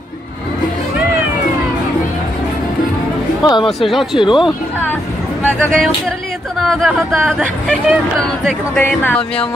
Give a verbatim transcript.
Ah, mas você já tirou? Já, mas eu ganhei um pirulito na outra rodada. Pra não dizer que não ganhei nada. Minha mãe